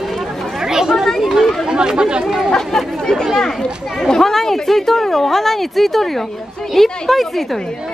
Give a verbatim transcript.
お花についとるよ、お花についとるよ。いっぱいついとる。